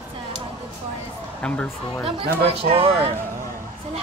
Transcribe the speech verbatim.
Sa Haunted Forest. Number four. Number, Number four. four.